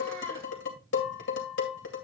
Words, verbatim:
(no speech)